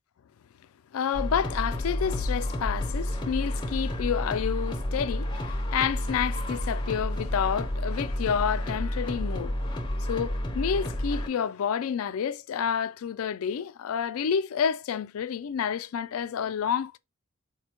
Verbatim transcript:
Uh, but after the stress passes, meals keep you, uh, you steady, and snacks disappear without with your temporary mood. So meals keep your body nourished uh, through the day. Uh, relief is temporary. Nourishment is a long.